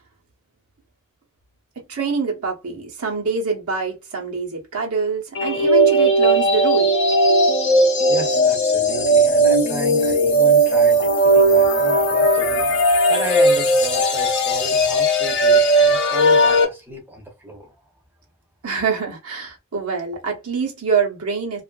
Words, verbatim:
Training the puppy. Some days it bites, some days it cuddles, and eventually it learns the rule. Yes, absolutely. And I'm trying. I even tried keeping my phone across the room, but I ended up by scrolling halfway through and falling back asleep on the floor. Well, at least your brain is